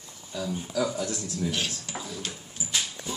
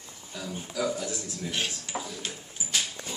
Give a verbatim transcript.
Um, oh, I just need to move this a little bit.